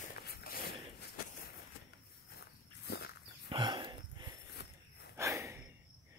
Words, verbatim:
(no speech)